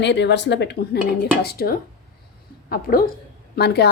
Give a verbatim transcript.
నేను రివర్స్లో పెట్టుకుంటున్నానండి ఫస్ట్. అప్పుడు మనకి